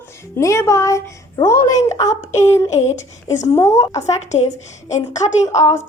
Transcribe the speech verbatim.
nearby. Rolling up in it is more effective in cutting off